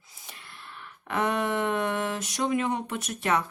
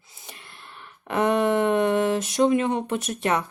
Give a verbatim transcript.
Що в нього в почуттях?